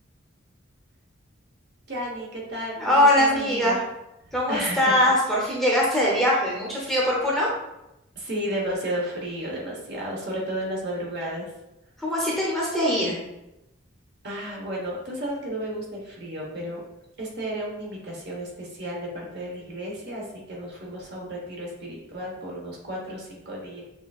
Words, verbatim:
Yani, ¿qué tal? ¿Cómo Hola estás? amiga, ¿cómo estás? Por fin llegaste de viaje. ¿Mucho frío por Puno? Sí, demasiado frío, demasiado, sobre todo en las madrugadas. ¿Cómo así te animaste a ir? Ah, bueno, tú sabes que no me gusta el frío, pero esta era una invitación especial de parte de la iglesia, así que nos fuimos a un retiro espiritual por unos cuatro o cinco días.